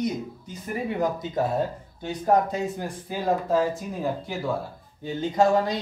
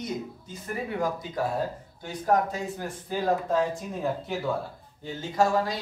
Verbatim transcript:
ये तीसरे विभक्ति का है तो इसका अर्थ है इसमें से लगता है चिन्ह या के द्वारा, ये लिखा हुआ नहीं